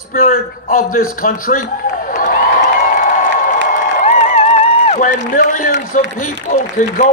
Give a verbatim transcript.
spirit of this country. When millions of people can go